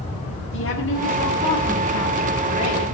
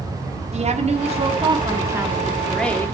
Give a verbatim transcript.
The Avenue will walk on the Fountain Parade.